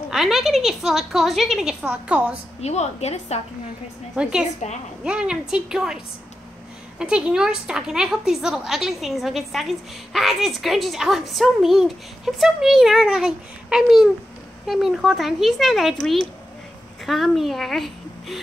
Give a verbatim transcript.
I'm not gonna get full of coals. You're gonna get full of coals. You won't get a stocking on Christmas. Well, guess, you're bad. Yeah, I'm gonna take yours. I'm taking your stocking. I hope these little ugly things will get stockings. Ah, this Grinch. Oh, I'm so mean. I'm so mean, aren't I? I mean, I mean, hold on. He's not ugly. Come here.